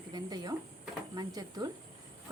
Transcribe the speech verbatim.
வெந்தயம், மஞ்சத்தூள்,